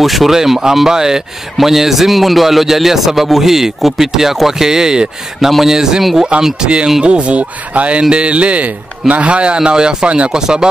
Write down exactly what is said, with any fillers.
Shurem ambaye Mwenyezi Mungu ndo alojalia sababu hii kupitia kwake yeye, na Mwenyezi Mungu amtie nguvu aendelee na haya anayoyafanya, kwa sababu